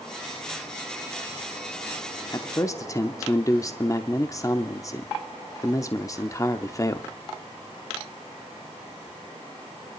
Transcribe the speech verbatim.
At the first attempt to induce the magnetic somnolency, the mesmerist entirely failed.